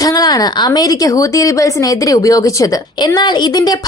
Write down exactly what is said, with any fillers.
ഘട്ടങ്ങളാണ് America Houthi റിബൽസിനെതിരെ ഉപയോഗിച്ചത്. എന്നാൽ ഇതിന്റെ